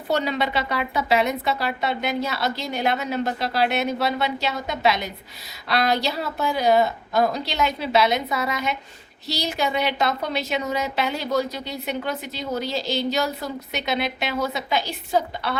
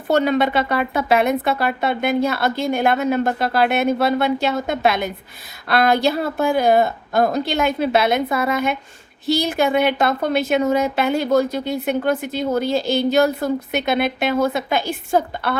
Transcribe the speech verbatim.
Four number का card था, balance का कार्ड था, और देन यहाँ अगेन इलेवन नंबर का कार्ड है, यानी वन वन क्या होता है, बैलेंस। यहाँ पर आ, उनकी लाइफ में बैलेंस आ रहा है, हील कर रहे हैं, ट्रांसफॉर्मेशन हो रहा है, पहले ही बोल चुकी, सिंक्रोसिटी हो रही है, एंजल्स उनसे कनेक्ट हैं। हो सकता है इस वक्त आप